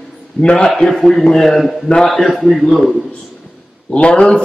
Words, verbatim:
not if we win, not if we lose. Learn